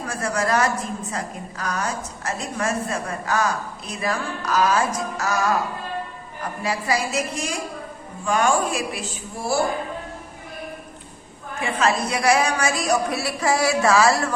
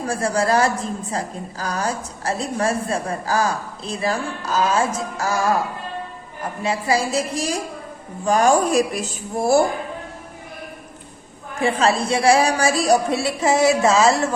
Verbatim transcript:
ज़बर आ gym साकिन आज, अलिफ मद ज़बर आ, इरम आज आ। अब नेक्स्ट लाइन देखिए, वाव है पेश वो, फिर खाली जगह है हमारी और फिर लिखा है दाल